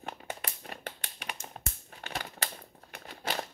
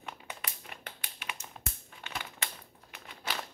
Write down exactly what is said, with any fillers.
(no speech)